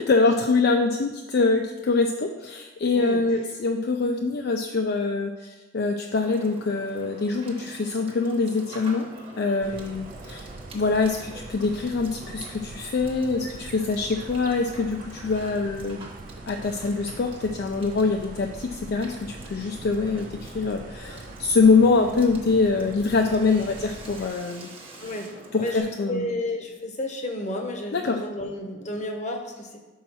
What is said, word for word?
d'avoir trouvé la routine qui te qui te correspond et Oui. heu, si on peut revenir sur, heu heu, tu parlais donc heu, des jours où tu fais simplement des étirements. Hem, voilà, est-ce que tu peux décrire un petit peu ce que tu fais? Est-ce que tu fais ça chez toi? Est-ce que du coup tu vas, heu, à ta salle de sport? Peut-être il y a un endroit où il y a des tapis et cetera. Est-ce que tu peux juste, ouais, décrire, heu, ce moment un peu où tu es, heu, livrée à toi-même, on va dire, pour, heu, Ouais, pour bah, je faire ton fais je fais ça chez moi. Moi, j'aime bien me D'accord. regarder dans le dans le miroir parce que c'est